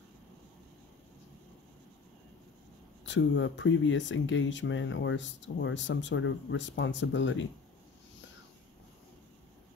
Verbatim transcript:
to a previous engagement or or some sort of responsibility.